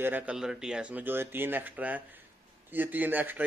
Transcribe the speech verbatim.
colour T है इसमें, जो ये तीन एक्स्ट्रा है, ये तीन एक्स्ट्रा